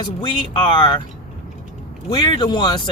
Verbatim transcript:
We are, we're the ones